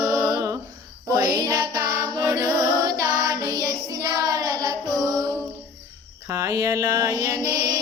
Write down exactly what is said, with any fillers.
పోయిన కాముడు తాను యజ్ఞాలకు కాయలాయనే